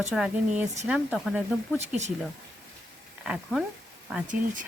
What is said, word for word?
বছর আগে নিয়ে এসেছিলাম তখন একদম পুচকি ছিল, এখন পাঁচিল